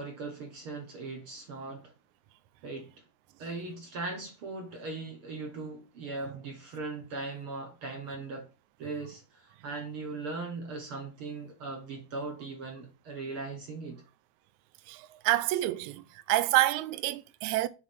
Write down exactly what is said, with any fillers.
historical fiction. It's not it. Uh, it transport uh, you to a different time, uh, time and uh, place, and you learn uh, something uh, without even realizing it. Absolutely. I find it helps